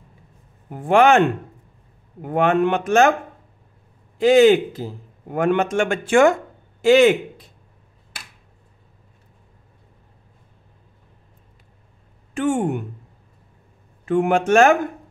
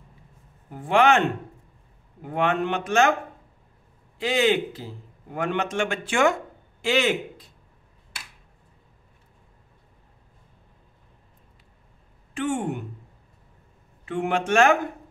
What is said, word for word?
One, one मतलब एक, one मतलब बच्चों एक। टू, टू मतलब